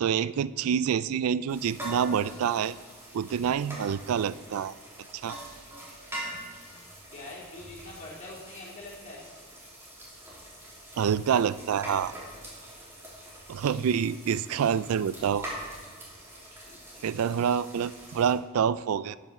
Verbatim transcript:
तो एक चीज़ ऐसी है जो जितना बढ़ता है, उतना ही हल्का लगता है। अच्छा, क्या है जो जितना बढ़ता है उतना ही हल्का लगता है। हल्का लगता है, हाँ। अभी इसका आंसर बताओ। ये तो थोड़ा मतलब थोड़ा टफ हो गया।